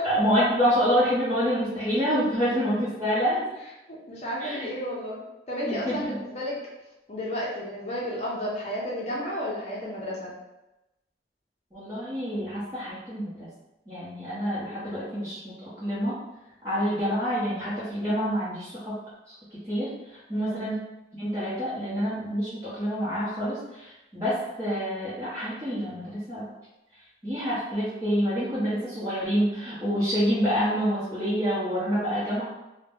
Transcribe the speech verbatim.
المواد بقى إن شاء الله باحب المواد المستحيلة والمواد المواد السهلة. مش عارفة في إيه والله. طب أنتِ أصلًا بالنسبة لِك دلوقتي بالنسبة لِك الأفضل حياة الجامعة والّا حياة المدرسة؟ والله حاسة حياة المدرسة، يعني أنا لحد دلوقتي مش متأقلمة على الجامعة، يعني حتى في الجامعة ما عنديش صحاب كتير، إمم. مثلًا اتنين، تلاتة لإن أنا مش متأقلمة معاها خالص، بس لأ حياة المدرسة ليها اختلاف تاني، وبعدين كنا لسه صغيرين ومش شايلين بقى هَم ومسؤولية وورانا بقى جامعة